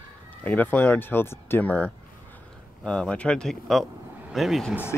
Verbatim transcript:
I can definitely already tell it's dimmer. Um, I tried to take, oh, maybe you can see.